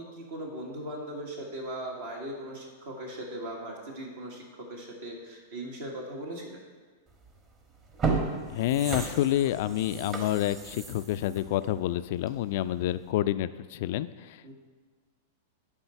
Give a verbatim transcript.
কি কোনো বন্ধু বান্ধবের সাথে বা বাইরের কোনো শিক্ষকের সাথে বা ভার্সিটির কোনো শিক্ষকের সাথে এই বিষয়ে কথা বলেছিলেন? হ্যাঁ, আসলে আমি আমার এক শিক্ষকের সাথে কথা বলেছিলাম। উনি আমাদের কোঅর্ডিনেটর ছিলেন।